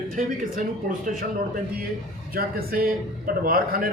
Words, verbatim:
ਇੱਥੇ ਵੀ ਕਿਸੇ ਨੂੰ ਪੁਲਿਸ ਸਟੇਸ਼ਨ ਲੋੜ ਪੈਂਦੀ ਹੈ ਜਾਂ ਕਿਸੇ ਪਟਵਾਰਖਾਨੇ